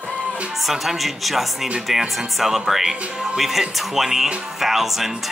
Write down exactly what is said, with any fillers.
Sometimes you just need to dance and celebrate. We've hit twenty thousand